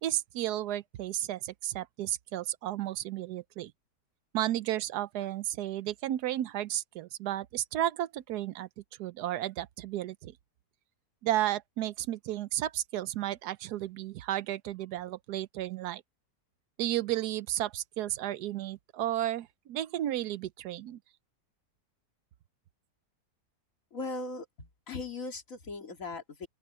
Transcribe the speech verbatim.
Still, workplaces accept these skills almost immediately. Managers often say they can train hard skills but struggle to train attitude or adaptability. That makes me think soft skills might actually be harder to develop later in life. Do you believe soft skills are innate or they can really be trained? Well, I used to think that